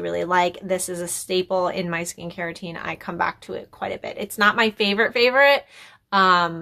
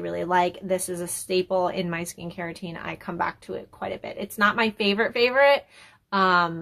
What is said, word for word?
really like. This is a staple in my skincare routine. I come back to it quite a bit. It's not my favorite favorite, um,